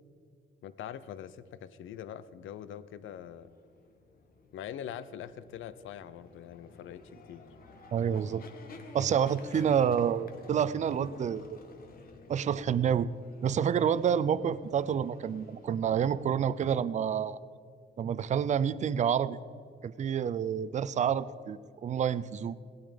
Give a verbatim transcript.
ما انت عارف مدرستنا كانت شديدة بقى في الجو ده وكده، مع ان العيال في الاخر طلعت صايعة برضه يعني ما فرقتش كتير. ايوه بالظبط. اصل واحد فينا طلع فينا الواد اشرف حناوي. بس فاكر الواد ده الموقف بتاعته لما كان لما كنا ايام الكورونا وكده، لما لما دخلنا ميتنج عربي، كان في درس عربي في في اونلاين في زوم.